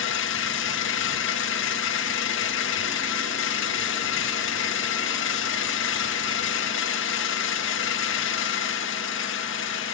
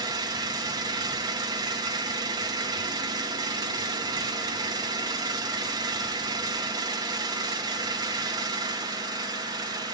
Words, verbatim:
(no speech)